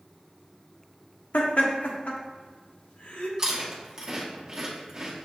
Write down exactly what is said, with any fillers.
(no speech)